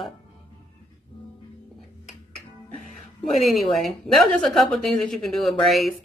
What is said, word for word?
But anyway, that was just a couple things that you can do with braids.